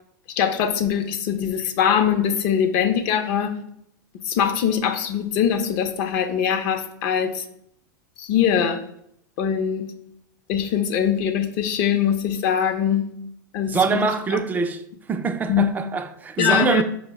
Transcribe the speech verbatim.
ich glaube trotzdem wirklich so dieses warme, ein bisschen lebendigere. Es macht für mich absolut Sinn, dass du das da halt mehr hast als hier. Und ich finde es irgendwie richtig schön, muss ich sagen. Also Sonne macht glücklich. Ja. Sonne